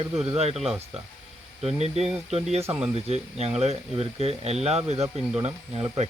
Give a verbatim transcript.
ഒരു ദുരിതമായിട്ടുള്ള അവസ്ഥ. ട്വൻറ്റി ട്വൻറ്റിയെ സംബന്ധിച്ച് ഞങ്ങൾ ഇവർക്ക് എല്ലാവിധ പിന്തുണയും ഞങ്ങൾ